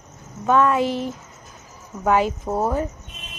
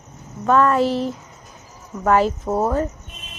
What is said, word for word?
Y. Y for